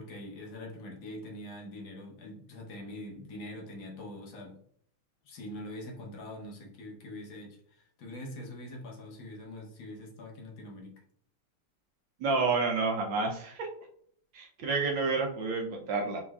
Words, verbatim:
Ok, ese era el primer día y tenía el dinero, el- o sea, tenía mi dinero, tenía todo, o sea, si no lo hubiese encontrado, no sé qué, qué hubiese hecho. ¿Tú crees que eso hubiese pasado si hubiésemos, si hubiese estado aquí en Latinoamérica? No, no, no, jamás. Creo que no hubiera podido encontrarla.